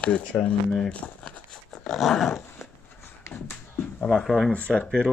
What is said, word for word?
pieczenny. A makaron z Piru.